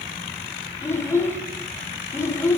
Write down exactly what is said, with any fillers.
Mm-hmm. Mm-hmm.